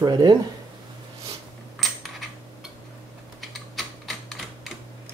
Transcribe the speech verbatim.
thread in.